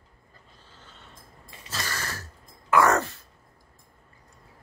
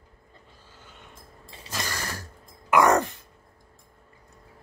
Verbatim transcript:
Arf!